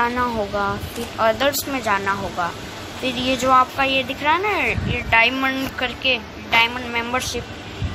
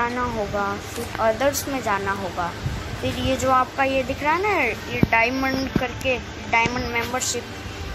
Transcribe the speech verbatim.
जाना होगा, फिर अदर्स में जाना होगा, फिर ये जो आपका ये दिख रहा है ना, ये डायमंड करके, डायमंड मेंबरशिप,